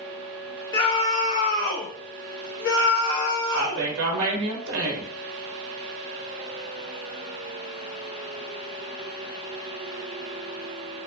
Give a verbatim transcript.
No! No! I think I made him think.